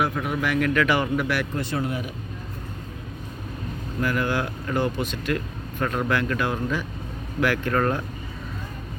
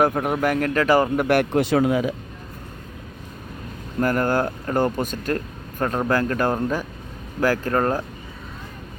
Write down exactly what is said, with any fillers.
federal ബാങ്കിൻ്റെ ടവറിൻ്റെ back വശമാണ് നേരെ മേനകയുടെ ഓപ്പോസിറ്റ് ഫെഡറൽ ബാങ്ക് ടവറിൻ്റെ ബാക്കിലുള്ള